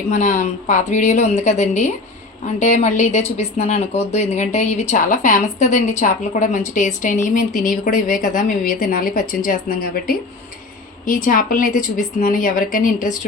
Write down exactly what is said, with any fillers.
మన పాత వీడియోలో ఉంది కదండి, అంటే మళ్ళీ ఇదే చూపిస్తున్నాను అనుకోవద్దు, ఎందుకంటే ఇవి చాలా ఫేమస్ కదండి. చేపలు కూడా మంచి టేస్ట్ అయినవి, మేము తినేవి కూడా ఇవే కదా, మేము ఇవే తినాలి, పచ్చడి చేస్తున్నాం కాబట్టి ఈ చేపలను అయితే చూపిస్తున్నాను. ఎవరికైనా ఇంట్రెస్ట్